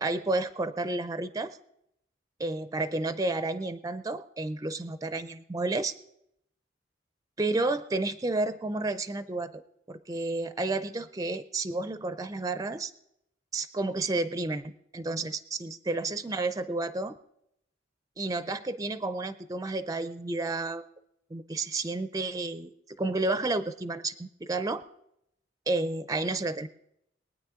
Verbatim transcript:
ahí podés cortarle las garritas eh, para que no te arañen tanto e incluso no te arañen los muebles. Pero tenés que ver cómo reacciona tu gato, porque hay gatitos que si vos le cortás las garras, como que se deprimen. Entonces, si te lo haces una vez a tu gato y notás que tiene como una actitud más decaída, como que se siente, como que le baja la autoestima, no sé cómo explicarlo, eh, ahí no se la tenés.